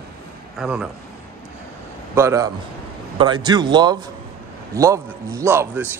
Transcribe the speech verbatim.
I don't know. But, um, but I do love, love, love this